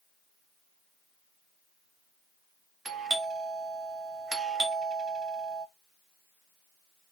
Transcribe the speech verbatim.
(no speech)